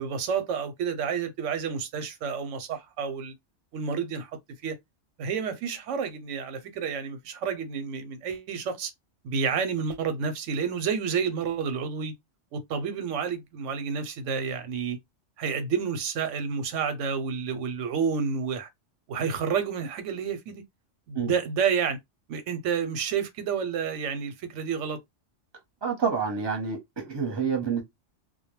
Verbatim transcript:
ببساطة أو كده، ده عايزة بتبقى عايزة مستشفى أو مصحة وال والمريض ينحط فيها، فهي ما فيش حرج إن على فكرة يعني ما فيش حرج إن م من أي شخص بيعاني من مرض نفسي، لإنه زيه زي المرض العضوي، والطبيب المعالج المعالج النفسي ده يعني هيقدم له الس المساعدة وال والعون وح وهيخرّجه من الحاجة اللي هي فيه دي. إمم. ده ده يعني م أنت مش شايف كده والّا يعني الفكرة دي غلط؟ آه طبعًا، يعني هي بن